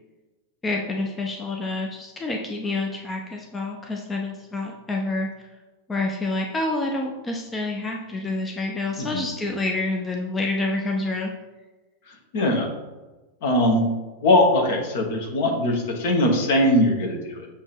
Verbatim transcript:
very beneficial to just kind of keep me on track as well. Cause then it's not ever where I feel like, oh, well, I don't necessarily have to do this right now. So I'll Mhm. just do it later. And then later never comes around. Yeah. Um, well, okay, so there's one there's the thing of saying you're gonna do it.